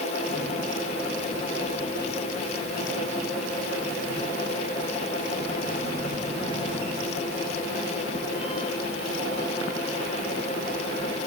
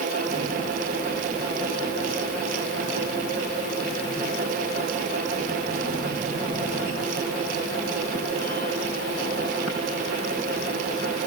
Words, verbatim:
(no speech)